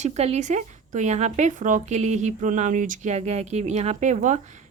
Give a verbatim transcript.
छिपकली से, तो यहाँ पे फ्रॉग के लिए ही प्रोनाउन यूज किया गया है कि यहाँ पे वह